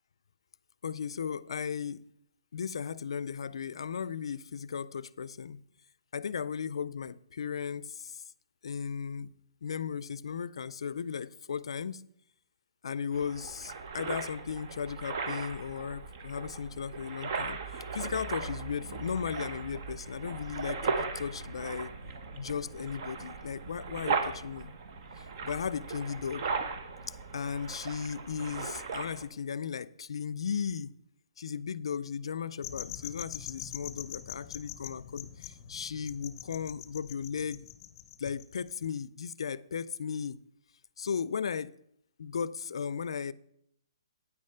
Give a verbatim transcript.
Okay, so I this I had to learn the hard way. I'm not really a physical touch person. I think I've only hugged my parents in memory since memory can serve, maybe like four times. And it was either something tragic happening or we haven't seen each other for a long time. Physical touch is weird for normally I'm a weird person. I don't really like to be touched by just anybody. Like why why are you touching me? But I have a clingy dog and she is and when I say clingy, I mean like clingy. She's a big dog, she's a German Shepherd. So it's not as if she's a small dog that can actually come and cuddle. She will come, rub your leg, like pets me. This guy pets me. So when I got um when I